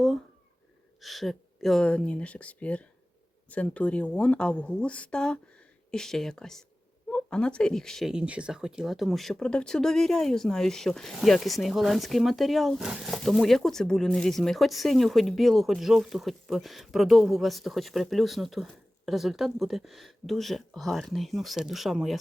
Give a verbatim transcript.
Шек... О, ні, не Шекспір. Центуріон, Августа і ще якась. Ну, а на цей рік ще інші захотіла, тому що продавцю довіряю, знаю, що якісний голландський матеріал. Тому яку цибулю не візьми, хоч синю, хоч білу, хоч жовту, хоч продовгувасту, хоч приплюснуту. Результат буде дуже гарний. Ну все, душа моя